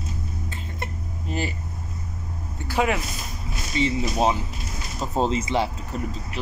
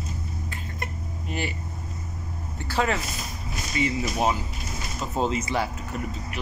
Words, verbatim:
It, it could have been the one before these left. It could have been